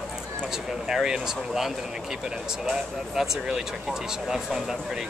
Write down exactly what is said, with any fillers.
much of an area to sort of land in and keep it in. So that, that that's a really tricky tee shot. I found that pretty